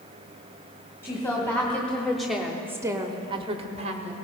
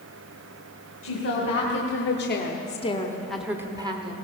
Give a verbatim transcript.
She fell back into her chair, staring at her companion.